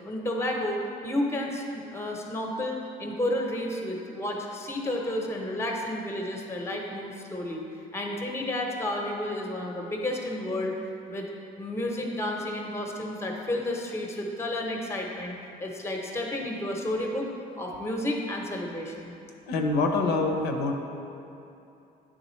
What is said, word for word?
In Tobago, you can uh, snorkel in coral reefs with watch sea turtles and relax in villages where life moves slowly. And Trinidad's carnival is one of the biggest in the world with music, dancing, and costumes that fill the streets with color and excitement. It's like stepping into a storybook of music and celebration. And what I love about